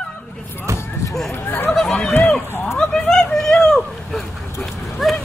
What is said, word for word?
I'll be right with you!